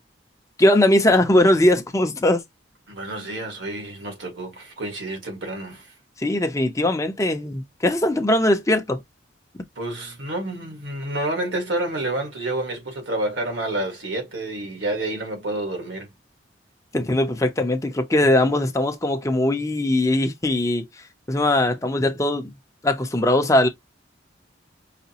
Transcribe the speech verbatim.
¿Qué onda, Misa? Buenos días, ¿cómo estás? Buenos días, hoy nos tocó coincidir temprano. Sí, definitivamente. ¿Qué haces tan temprano despierto? Pues no, normalmente a esta hora me levanto, llevo a mi esposa a trabajar a las siete y ya de ahí no me puedo dormir. Te entiendo perfectamente. Creo que ambos estamos como que muy... ¿cómo se llama? Estamos ya todos acostumbrados al